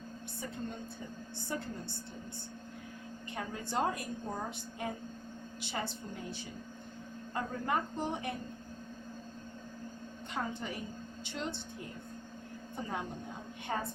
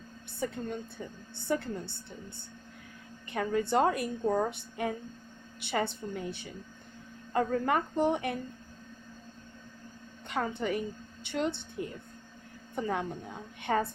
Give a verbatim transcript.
circumstances can result in growth and transformation. A remarkable and counterintuitive phenomenon has